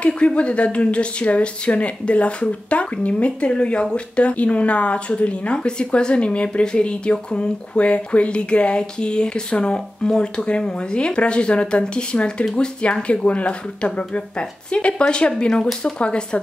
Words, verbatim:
Anche qui potete aggiungerci la versione della frutta, quindi mettere lo yogurt in una ciotolina. Questi qua sono i miei preferiti, o comunque quelli grechi, che sono molto cremosi, però ci sono tantissimi altri gusti anche con la frutta proprio a pezzi. E poi ci abbino questo qua che è stato